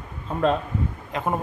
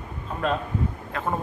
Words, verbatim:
আমরা এখনও